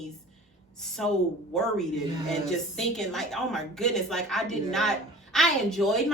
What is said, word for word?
so worried and, yes. and just thinking like, oh my goodness, like I did yeah. not, I enjoyed my